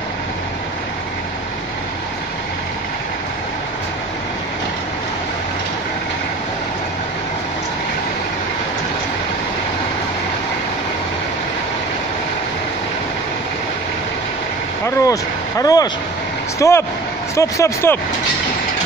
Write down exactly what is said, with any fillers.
Хорош, хорош! Стоп! Стоп, стоп, стоп!